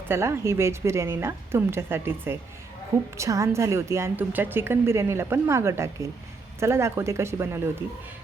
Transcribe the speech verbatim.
चला ही व्हेज बिर्याणी ना तुमच्यासाठीच आहे. खूप छान झाली होती आणि तुमच्या चिकन बिर्याणीला पण मागं टाकेल. चला दाखवते कशी बनवली होती.